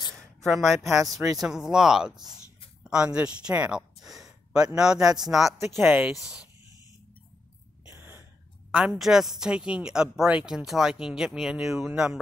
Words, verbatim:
from my past recent vlogs on this channel. But no, that's not the case. I'm just taking a break until I can get me a new number.